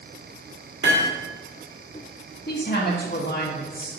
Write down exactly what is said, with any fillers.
These hammocks were lined with